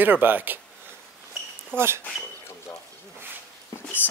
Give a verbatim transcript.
Back. What?